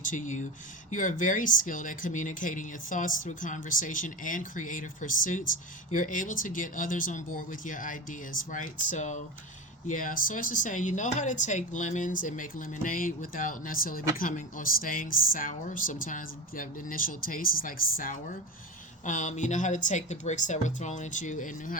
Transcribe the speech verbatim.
to you. You are very skilled at communicating your thoughts through conversation and creative pursuits. You're able to get others on board with your ideas, right? So yeah, Source is saying you know how to take lemons and make lemonade without necessarily becoming or staying sour. Sometimes the initial taste is like sour. Um, you know how to take the bricks that were thrown at you and know how